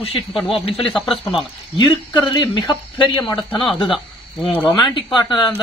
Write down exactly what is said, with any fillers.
புஷிட் பண்ணுவோம் அப்படின்னு சொல்லி சப்ரஸ் பண்ணுவாங்க. இருக்கிறதுலே மிகப்பெரிய மடத்தனம் அதுதான். ரொமான்டிக் பார்ட்னரா இருந்தா